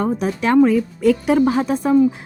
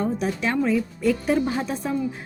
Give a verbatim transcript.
होता, त्यामुळे एकतर भात असा